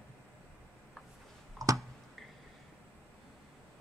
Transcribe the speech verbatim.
(no speech)